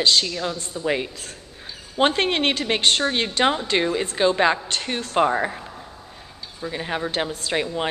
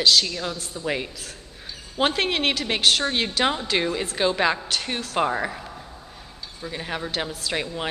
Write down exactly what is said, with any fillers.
She owns the weights. One thing you need to make sure you don't do is go back too far. We're going to have her demonstrate one.